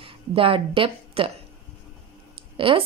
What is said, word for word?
The depth is